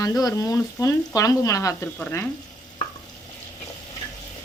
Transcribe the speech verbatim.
வந்து ஒரு மூணு ஸ்பூன் குழம்பு மிளகாத்தூள் போடுறேன்.